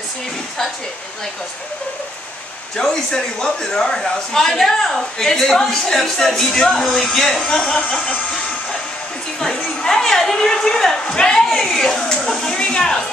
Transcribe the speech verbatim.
As soon as you touch it, it like goes. Joey said he loved it at our house. He I know. It, it gave him steps that he didn't really get. He's like, hey, I didn't even do that. Hey! Here we go.